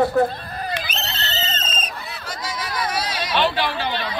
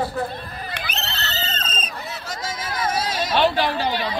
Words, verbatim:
out out out